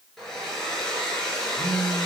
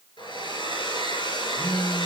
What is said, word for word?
(no speech)